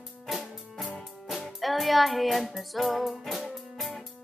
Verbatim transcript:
El viaje empezó.